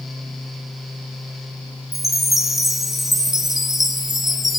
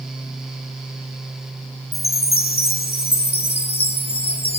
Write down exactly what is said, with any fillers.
(no speech)